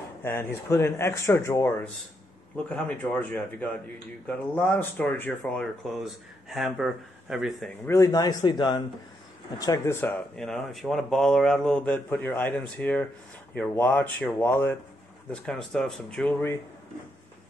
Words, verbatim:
And he's put in extra drawers. Look at how many drawers you have. You got you you got a lot of storage here for all your clothes, hamper, everything. Really nicely done. And check this out. You know, if you want to ball her out a little bit, put your items here, your watch, your wallet, this kind of stuff, some jewelry.